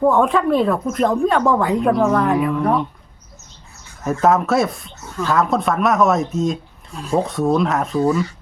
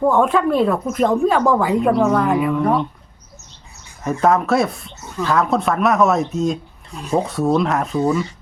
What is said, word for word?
กูเอาทับนี่หรอกกูเสียวเมียบ่ไหวจนว่าแล้วเนาะให้ตามเคยถามคนฝันมาเขาว่าตีหกศูนย์ห้าศูนย์